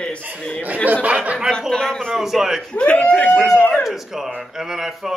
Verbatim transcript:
I, I pulled up and I was like, can I pick Liz Arch's car? And then I felt